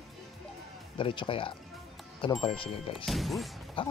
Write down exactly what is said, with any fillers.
Diretso kaya. Ganun pa rin. Sige guys. Uy.